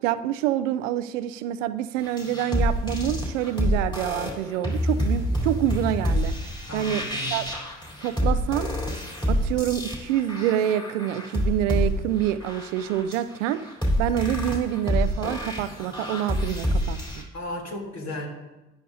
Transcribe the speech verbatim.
yapmış olduğum alışverişi mesela bir sene önceden yapmamın şöyle güzel bir avantajı oldu. Çok büyük, çok uyguna geldi. Yani toplasam atıyorum iki yüz liraya yakın ya iki yüz bin liraya yakın bir alışveriş olacakken ben onu yirmi bin liraya falan kapattım. Hatta on altı bine kapattım. Aa çok güzel.